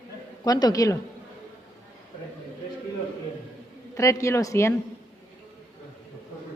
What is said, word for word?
¿Cuánto kilo? tres kilos cien. tres kilos cien.